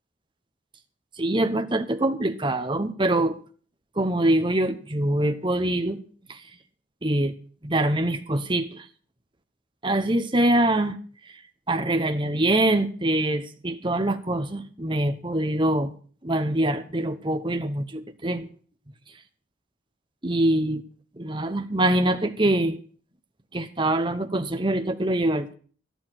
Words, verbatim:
Sí, es bastante complicado, pero como digo yo, yo he podido eh, darme mis cositas. Así sea a regañadientes y todas las cosas, me he podido bandear de lo poco y lo mucho que tengo. Y nada, imagínate que, que estaba hablando con Sergio ahorita que lo llevé